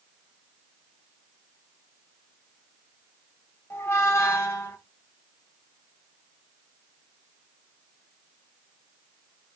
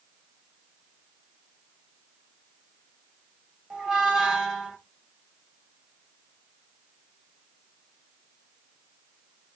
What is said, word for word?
(no speech)